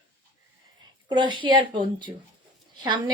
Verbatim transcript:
ক্রোশিয়ার পঞ্চু সামনে